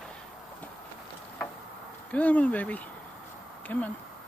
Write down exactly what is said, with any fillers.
Come on, baby. Come on.